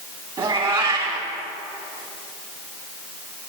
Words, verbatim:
(no speech)